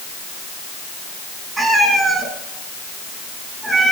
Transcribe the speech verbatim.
(no speech)